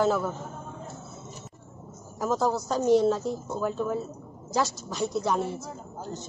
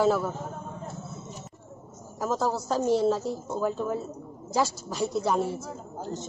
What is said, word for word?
নগর এমত অবস্থায় মেয়ের নাকি মোবাইল টোবাইল জাস্ট ভাইকে জানিয়েছে।